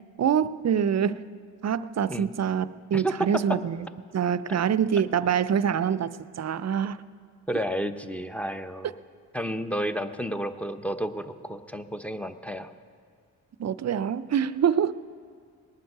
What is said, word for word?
어, 그, 과학자 응. 진짜 일 잘해줘야 돼. 진짜 그 알 앤 디 나 말 더 이상 안 한다, 진짜. 아, 그래, 알지. 아유. 참, 너희 남편도 그렇고, 너도 그렇고, 참 고생이 많다, 야. 너도야.